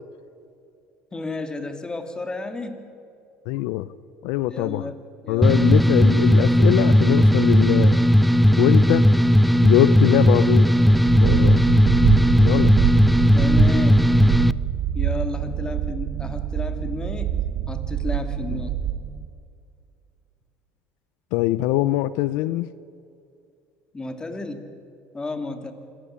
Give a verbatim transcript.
ماشي هتحسبها خساره يعني؟ ايوه ايوه طبعا. فبقى نسأل الأسئلة عشان نوصل لل وأنت جاوبت اللعبة على طول. يلا تمام. يلا حط لاعب في احط لاعب في دماغي. حطيت لاعب في دماغي. طيب هل هو معتزل؟ معتزل؟ اه معتزل.